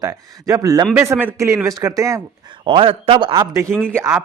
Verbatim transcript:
है। जब आप लंबे समय के लिए इन्वेस्ट करते हैं और तब आप देखेंगे कि आप